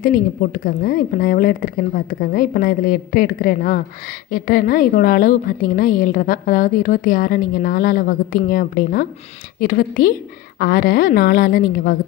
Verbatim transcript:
இது நீங்கள் போட்டுக்கோங்க. இப்போ நான் எவ்வளோ எடுத்திருக்கேன்னு பார்த்துக்கோங்க. இப்போ நான் இதில் எட்டரை எடுக்கிறேன்னா எட்டரைனா இதோட அளவு பார்த்திங்கன்னா ஏழரை தான். அதாவது இருபத்தி ஆறை நீங்கள் நாலால் வகுத்தீங்க அப்படின்னா இருபத்தி ஆறை நாலால் நீங்கள் வகுத்து